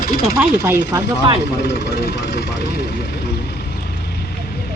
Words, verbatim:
Ito, payo, payo, pago, pago. Payo, payo, pago, pago.